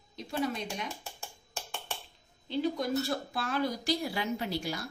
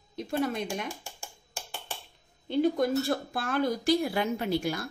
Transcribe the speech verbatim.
இப்போ நம்ம இதில் இன்னும் கொஞ்சம் பால் ஊற்றி ரன் பண்ணிக்கலாம்.